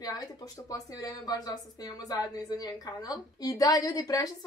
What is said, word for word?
prijaviti, pošto u posljednje vrijeme baš dosta snimamo zajedno i za njen kanal. I da, ljudi, prešli smo